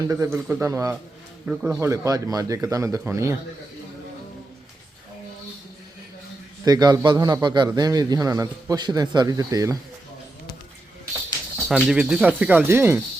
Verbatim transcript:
ਤੇ ਬਿਲਕੁਲ ਤੁਹਾਨੂੰ ਆ ਬਿਲਕੁਲ ਹੌਲੇ ਭੱਜ ਮੱਝ ਇੱਕ ਤੁਹਾਨੂੰ ਦਿਖਾਉਣੀ ਆ ਤੇ ਗੱਲਬਾਤ ਹੁਣ ਆਪਾਂ ਕਰਦੇ ਆਂ ਵੀਰ ਜੀ ਹੁਣਾਂ ਨਾਲ ਤੇ ਪੁੱਛਦੇ ਆਂ ਸਾਰੀ ਡਿਟੇਲ। ਹਾਂਜੀ ਵੀਰ ਜੀ ਸਤਿ ਸ਼੍ਰੀ ਅਕਾਲ ਜੀ।